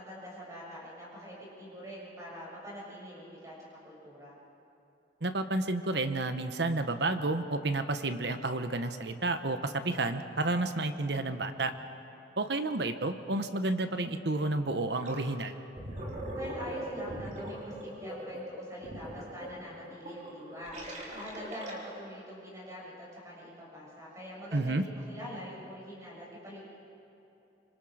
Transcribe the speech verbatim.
Maganda sa bata ay napaka-epektibo rin para mapanatili ang wika at kultura. Napapansin ko rin na minsan nababago o pinapasimple ang kahulugan ng salita o kasabihan para mas maintindihan ng bata. Okay lang ba ito o mas maganda pa rin ituro ng buo ang orihinal? Well, ayos lang na gawing mas simple ang kwento o salita basta nananatili ang diwa. Mahalaga na patuloy itong ginagamit at saka naipapasa. Kaya maganda Mhm. rin ipakilala yung orihinal at ipaliwanag